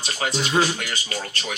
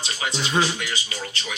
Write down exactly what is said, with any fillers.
consequences for players' moral choices.